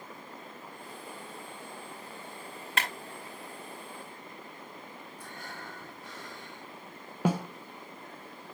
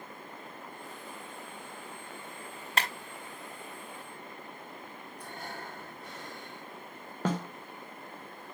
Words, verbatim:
(no speech)